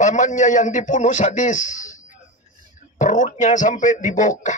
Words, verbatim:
pamannya yang dibunuh sadis, perutnya sampai dibokak.